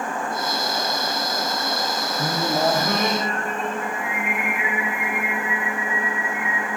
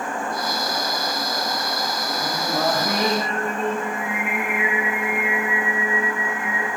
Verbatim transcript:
(no speech)